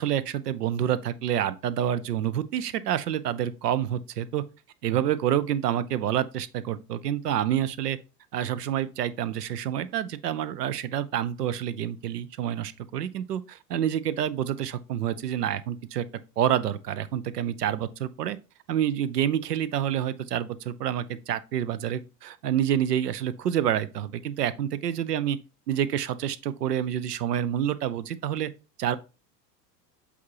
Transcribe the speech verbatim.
আসলে একসাথে বন্ধুরা থাকলে আড্ডা দেওয়ার যে অনুভূতি সেটা আসলে তাদের কম হচ্ছে। তো এভাবে করেও কিন্তু আমাকে বলার চেষ্টা করত। কিন্তু আমি আসলে আ সবসময় চাইতাম যে সে সময়টা যেটা আমার আ সেটা টানতো আসলে গেম খেলি, সময় নষ্ট করি। কিন্তু আ নিজেকে এটা বোঝাতে সক্ষম হয়েছি যে না এখন কিছু একটা করা দরকার। এখন থেকে আমি চার বছর পরে আমি যে গেমই খেলি তাহলে হয়তো চার বছর পরে আমাকে চাকরির বাজারে আ নিজে, নিজেই আসলে খুঁজে বেড়াইতে হবে। কিন্তু এখন থেকেই যদি আমি নিজেকে সচেষ্ট করে আমি যদি সময়ের মূল্যটা বুঝি তাহলে চার